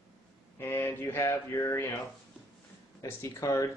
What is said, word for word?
and you have your, you know, S D card